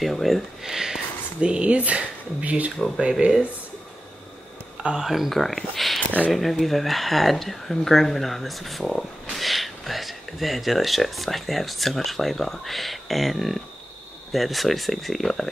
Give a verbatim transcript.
deal with. So these beautiful babies are homegrown. I don't know if you've ever had homegrown bananas before, but they're delicious. Like, they have so much flavor, and they're the sweetest things that you'll ever